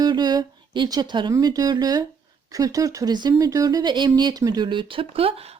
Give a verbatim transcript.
Müdürlüğü, İlçe Tarım Müdürlüğü, Kültür Turizm Müdürlüğü ve Emniyet Müdürlüğü tıpkı